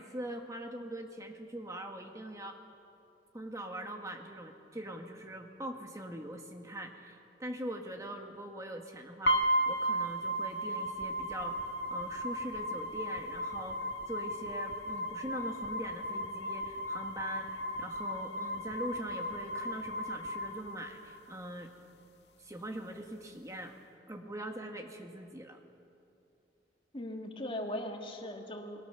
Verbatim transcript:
次花了这么多钱出去玩，我一定要从早玩到晚，这种这种就是报复性旅游心态。但是我觉得，如果我有钱的话，我可能就会订一些比较嗯、呃、舒适的酒店，然后坐一些嗯不是那么红点的飞机航班，然后嗯在路上也会看到什么想吃的就买，嗯喜欢什么就去体验，而不要再委屈自己了。嗯，对我也是，就